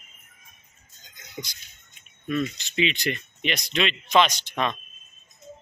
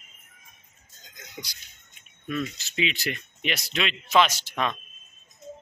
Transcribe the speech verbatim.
हम्म speed से, yes do it fast. हाँ